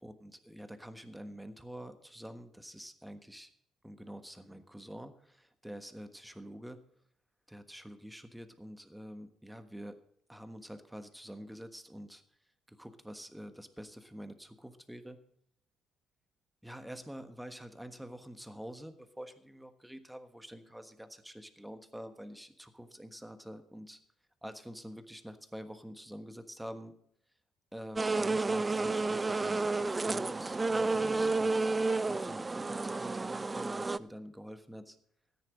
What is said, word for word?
Und ja, da kam ich mit einem Mentor zusammen. Das ist eigentlich, um genau zu sein, mein Cousin. Der ist äh, Psychologe, der hat Psychologie studiert und ähm, ja, wir haben uns halt quasi zusammengesetzt und geguckt, was äh, das Beste für meine Zukunft wäre. Ja, erstmal war ich halt ein, zwei Wochen zu Hause, bevor ich mit ihm überhaupt geredet habe, wo ich dann quasi die ganze Zeit schlecht gelaunt war, weil ich Zukunftsängste hatte. Und als wir uns dann wirklich nach zwei Wochen zusammengesetzt haben, ähm, habe ich dann gesprochen und äh, habe ich auch so eine Zukunftsplanung gemacht, was mir dann geholfen hat,